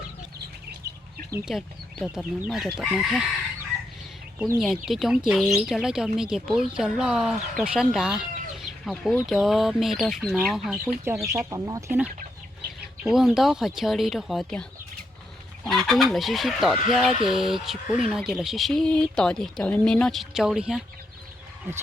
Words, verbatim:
cho cho tập nó mà cho tập nó khác bún nhà cho chống chị cho nó cho mẹ chị bún cho lo cho sắn đã họ bún cho mẹ cho nó họ bún cho nó sát tập nó thế nó bún hôm đó họ chơi đi cho họ tiền à bún là xí xí tỏ thế chị chị bún đi nó chị là xí xí tỏ chị cho mẹ nó chị trâu đi ha